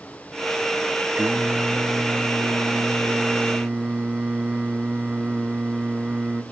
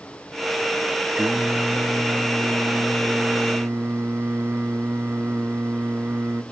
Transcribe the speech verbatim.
(no speech)